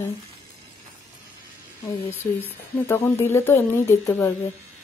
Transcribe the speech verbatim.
এই যে সুইচ তখন দিলে তো এমনিই দেখতে পারবে।